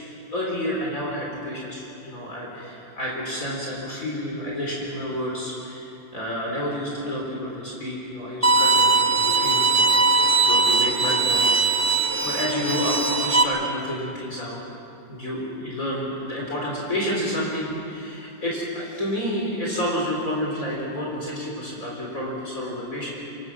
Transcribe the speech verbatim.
Earlier, I never had the patience. You know, I I could sense and feel aggression in my words. Uh, I never used to allow people to speak. You know, I used to cut them in between. You know, to to make my point. But as you grow up, you start, you know, figuring things out. You you learn the importance of patience is something. It's, to me, it solves your problems like more than sixty percent of your problems are solved with patience.